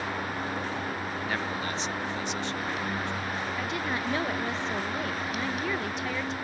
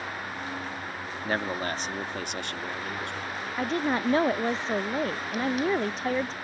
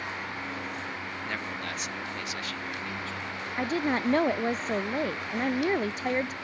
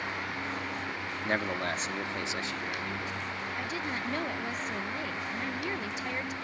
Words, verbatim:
Nevertheless, in your case, I should warn you. I did not know it was so late, and I'm nearly tired to